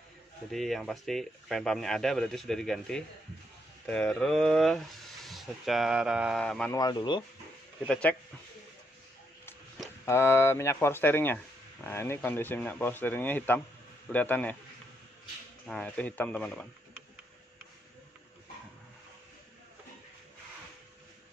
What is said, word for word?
Jadi yang pasti fan pumpnya ada, berarti sudah diganti. Terus secara manual dulu kita cek uh, minyak power steeringnya. Nah ini kondisi minyak power steeringnya hitam, kelihatan ya. Nah itu hitam teman-teman.